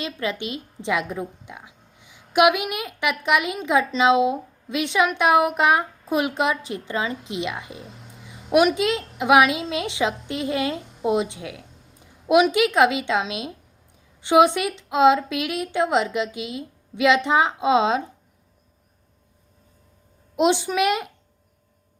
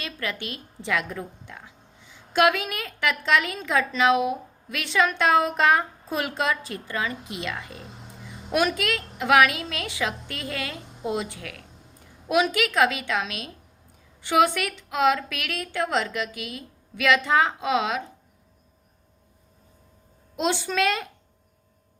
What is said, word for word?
के प्रति जागरूकता। कवि ने तत्कालीन घटनाओं, विषमताओं का खुलकर चित्रण किया है। उनकी वाणी में शक्ति है, ओज है। उनकी कविता में शोषित और पीड़ित वर्ग की व्यथा और उसमें